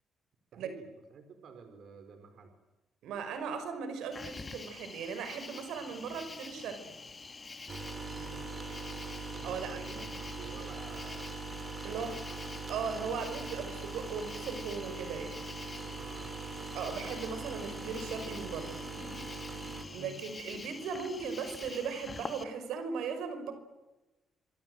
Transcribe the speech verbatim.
لك. صحيح صحيح تنفع لل- للمحل. ما انا اصلا ماليش قوي في فكره المحل، يعني انا احب مثلا من بره الفطير الشرقي. اه لا يعني، اللي هو بقى اللي هو اه اللي هو عادة بيبقى بالسجق وبص الثوم وكده يعني. اه بحب مثلا الفطير الشرقي من بره. لكن البيتزا ممكن، بس اللي بحبها وبحسها مميزة من بره.